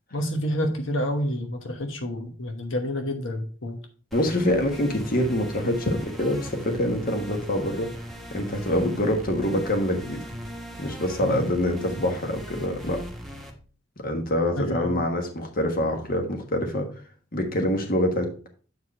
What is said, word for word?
مصر فيه حتت كتيرة قوي ما اتراحتش، ويعني جميلة جدا المفروض. مصر فيها أماكن كتير ما اتراحتش قبل كده، بس الفكرة إن أنت لما تطلع بره أنت هتبقى بتجرب تجربة كاملة جديدة، مش بس على قد إن أنت في بحر أو كده، لأ، أنت أيوة هتتعامل أيوة. مع ناس مختلفة، عقليات مختلفة، بيتكلموش لغتك.